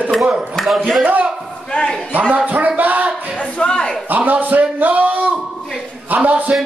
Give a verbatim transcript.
The word. I'm not giving up. Right. I'm not turning back. That's right. I'm not saying no. I'm not saying